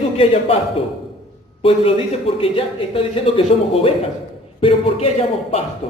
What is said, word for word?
que haya pasto? Pues lo dice porque ya está diciendo que somos ovejas. Pero ¿por qué hallamos pasto?